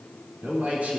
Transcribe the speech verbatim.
No mic.